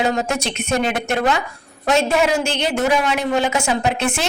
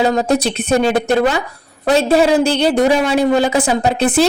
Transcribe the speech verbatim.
ಮತ್ತು ಚಿಕಿತ್ಸೆ ನೀಡುತ್ತಿರುವ ವೈದ್ಯರೊಂದಿಗೆ ದೂರವಾಣಿ ಮೂಲಕ ಸಂಪರ್ಕಿಸಿ.